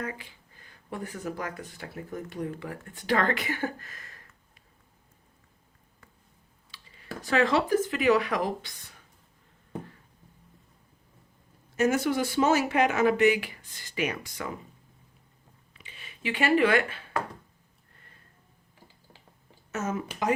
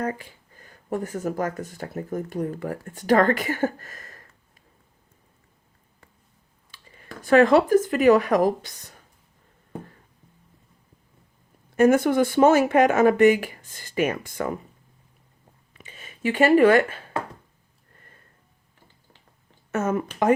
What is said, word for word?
black. Well, this isn't black, this is technically blue, but it's dark. So I hope this video helps. And this was a small ink pad on a big stamp, so you can do it. Um, I